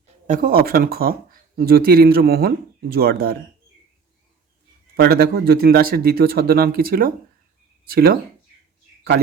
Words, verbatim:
দেখো অপশান খ জ্যোতিরিন্দ্র মোহন জোয়ারদার। পরেরটা দেখো যতীন দাসের দ্বিতীয় ছদ্মনাম কী ছিল? ছিল